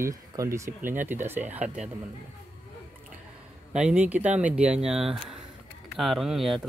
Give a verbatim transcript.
kondisi plantnya tidak sehat ya teman-teman. Nah ini kita medianya areng ya.